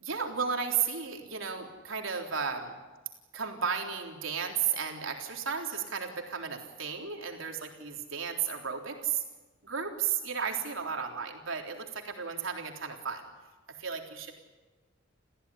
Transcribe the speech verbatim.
Yeah, well, and I see, you know, kind of um, combining dance and exercise has kind of becoming a thing. And there's like these dance aerobics groups. You know, I see it a lot online, but it looks like everyone's having a ton of fun. I feel like you should